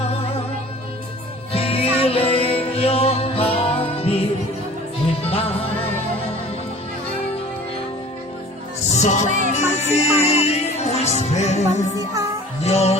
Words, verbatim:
Healing your heartbeat and mine. Softly whisper your